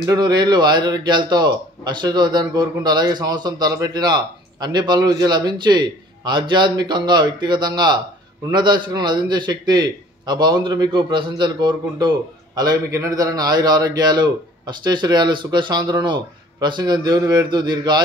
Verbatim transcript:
రెండు నూరేళ్లు ఆరోగ్యాలతో అశ్వతోదాన్ని కోరుకుంటూ అలాగే సంవత్సరం తలపెట్టిన అన్ని పనులు విజయం లభించి ఆధ్యాత్మికంగా వ్యక్తిగతంగా ఉన్నత శిఖరం అందించే శక్తి ఆ భగవంతుడు మీకు ప్రశంసలు కోరుకుంటూ అలాగే మీకు ఎన్నటి తరని ఆయుర ఆరోగ్యాలు అష్టైశ్వర్యాలు సుఖశాంతులను ప్రశంసలు దేవుని వేడుతూ దీర్ఘ